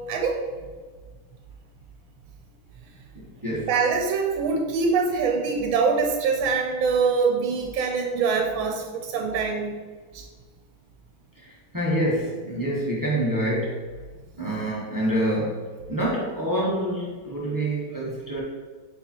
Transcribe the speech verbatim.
I mean, Yes. balanced food keep us healthy without stress, and uh, we can enjoy fast food sometime. Ah, yes, yes, we can enjoy it. Uh, and uh, not all would be considered